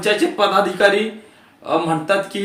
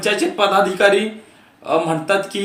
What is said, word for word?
पंचायत पदाधिकारी म्हणतात की